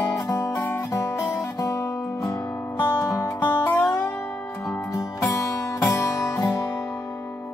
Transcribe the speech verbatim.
(no speech)